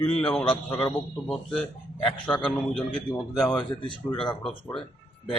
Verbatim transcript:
সুনীল এবং রাজ্য সরকারের বক্তব্য হচ্ছে একশো একানব্বই জনকে ইতিমধ্যে দেওয়া হয়েছে ত্রিশ কোটি টাকা খরচ করে।